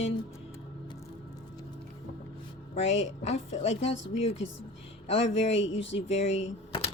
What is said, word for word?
right? I feel like that's weird because y'all are very, usually very